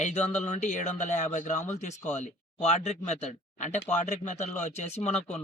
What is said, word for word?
ఐదు వందల నుండి ఏడు వందల యాభై గ్రాములు తీసుకోవాలి. క్వాడ్రిక్ మెథడ్ అంటే క్వాడ్రిక్ మెథడ్ లో వచ్చేసి మనకు